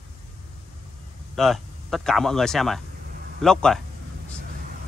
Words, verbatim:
Đây, tất cả mọi người xem này. Lốc này.